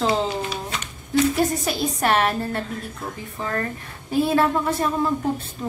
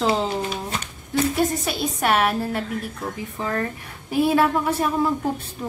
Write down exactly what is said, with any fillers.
So, dun kasi sa isa na nabili ko before, nahihirapan kasi ako mag-poops doon.